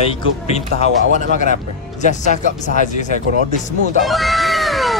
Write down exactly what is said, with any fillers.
Saya ikut perintah awak. Awak nak makan apa? Just cakap sahaja, saya akan order semua tak awak.